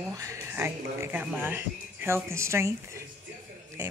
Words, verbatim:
I, I got my health and strength.